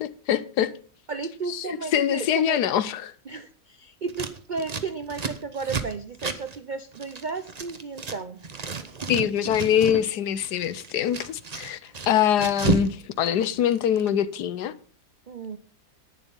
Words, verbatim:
Olha, e tu como é Sendo que, assim é como melhor é não. E tu que, que animais é que agora tens? Disseste que só tiveste dois aços e então? Tive, mas já há imenso, imenso, imenso tempo. Ahm, olha, neste momento tenho uma gatinha. Hum.